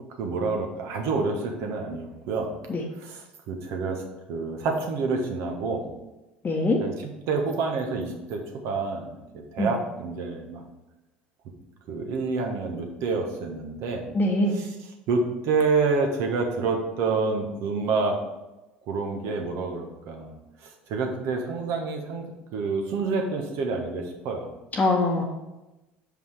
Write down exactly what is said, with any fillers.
그 뭐라 그럴까 아주 어렸을 때는 아니었고요. 네. 그 제가 그 사춘기를 지나고 네. 한 십 대 후반에서 이십 대 초반 대학 음. 이제 막 그 일, 이 학년 요때였었는데 네. 요때 제가 들었던 음악 그런 게 뭐라 그럴까 제가 그때 상당히 상, 그 순수했던 시절이 아닌가 싶어요. 어.